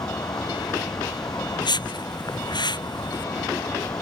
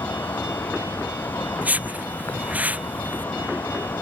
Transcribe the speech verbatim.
(no speech)